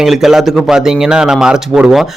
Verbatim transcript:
எங்களுக்கு எல்லாத்துக்கும் பார்த்தீங்கன்னா நம்ம அரைச்சி போடுவோம்.